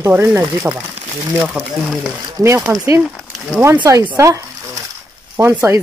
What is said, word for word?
ورينا دي طبعا مية وخمسين جنيه. مية وخمسين وان سايز صح؟ وان سايز